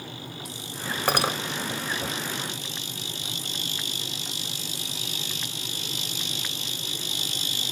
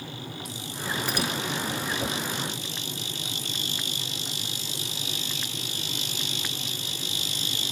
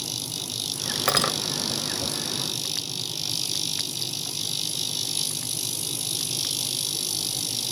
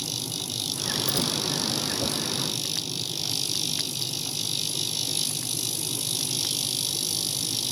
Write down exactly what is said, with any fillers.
(no speech)